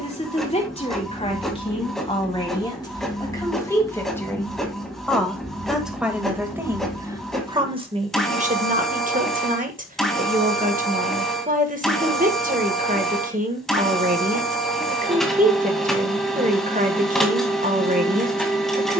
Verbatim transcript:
"This is a victory!" cried the King, all radiant. "A complete victory!" "Ah, that's quite another thing. Promise me that you shall not be killed to night, that you will go to morrow." "Why, this is a victory!" cried the King, all radiant. "A complete victory!" cried the King, all radiant.